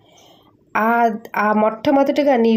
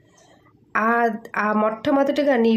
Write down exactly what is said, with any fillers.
ఆ ఆ మొట్టమొదటిగా నీ